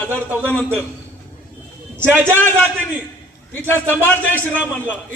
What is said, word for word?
हजार चौदा नंतर ज्या ज्या जातीने तिथला समाज जय श्रीराम म्हणला.